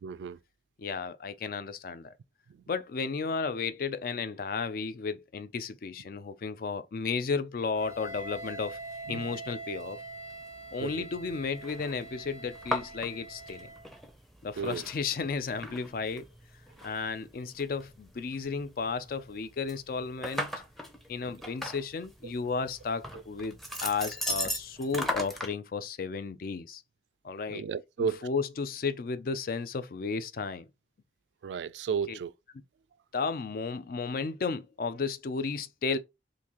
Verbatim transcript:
Mm-hmm. Yeah, I can understand that. But when you are awaited an entire week with anticipation, hoping for major plot or development of emotional payoff, only to be met with an episode that feels like it's stealing, the Mm-hmm. frustration is amplified. And instead of breezing past of weaker installment in a binge session, you are stuck with as a soap offering for seven days. All right, That's so true. forced to sit with the sense of waste time. Right, so Okay, true. the mom- momentum of the story still